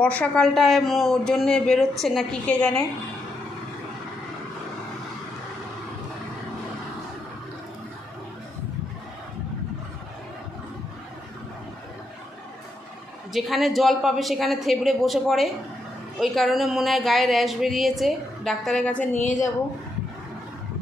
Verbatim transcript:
বর্ষাকালটায় ওর জন্যে বেরোচ্ছে না কি কে জানে। যেখানে জল পাবে সেখানে থেবড়ে বসে পড়ে, ওই কারণে মনে হয় গায়ে র্যাশ বেরিয়েছে। ডাক্তারের কাছে নিয়ে যাব।